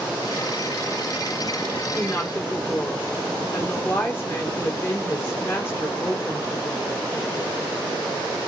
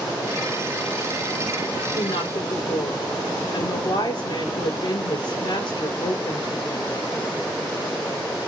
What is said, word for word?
Do not think of war, and the wise man who had been his master opened to him.